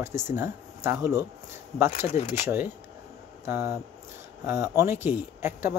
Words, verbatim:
পারতেছি না তা হলো বাচ্চাদের বিষয়ে। তা অনেকেই একটা